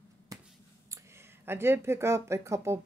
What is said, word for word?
I did pick up a couple